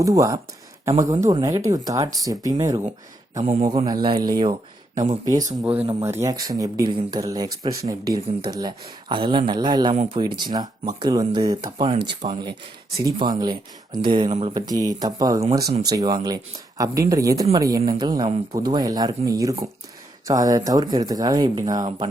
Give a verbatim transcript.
பொதுவாக நமக்கு வந்து ஒரு நெகட்டிவ் தாட்ஸ் எப்பயுமே இருக்கும். நம்ம முகம் நல்லா இல்லையோ, நம்ம பேசும்போது நம்ம ரியாக்ஷன் எப்படி இருக்குன்னு தெரில, எக்ஸ்ப்ரெஷன் எப்படி இருக்குன்னு தெரில, அதெல்லாம் நல்லா இல்லாமல் போயிடுச்சுன்னா மக்கள் வந்து தப்பாக நினச்சிப்பாங்களே, சிரிப்பாங்களே, வந்து நம்மளை பற்றி தப்பாக விமர்சனம் செய்வாங்களே அப்படின்ற எதிர்மறை எண்ணங்கள் நம்ம பொதுவாக எல்லாருக்குமே இருக்கும். ஸோ அதை தவிர்க்கிறதுக்காக இப்படி நான் பண்ண